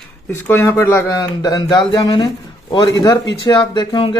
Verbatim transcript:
इसको यहाँ पर डाल दिया मैंने। और इधर पीछे आप देखे होंगे